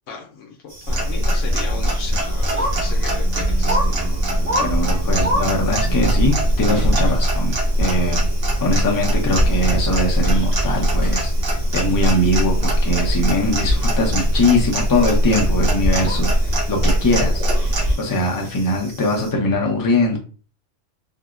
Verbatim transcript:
Pa para mí no sería una opción, la verdad, que se quede feliz. Pero pues la verdad es que sí, tienes mucha razón. Eh, honestamente creo que eso de ser inmortal pues es muy ambiguo, porque si bien disfrutas muchísimo todo el tiempo el universo, lo que quieras, o sea, al final te vas a terminar aburriendo.